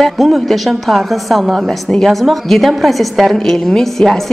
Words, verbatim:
Bu möhtəşəm tarixin salnaməsini yazmaq gedən proseslərin elmi, siyasi